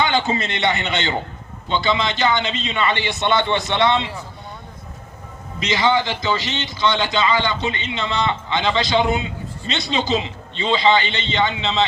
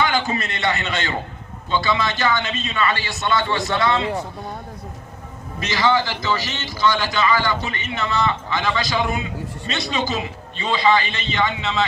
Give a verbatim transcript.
لكم من إله غيره. وكما جاء نبينا عليه الصلاة والسلام بهذا التوحيد قال تعالى: قل إنما أنا بشر مثلكم يوحى إلي أنما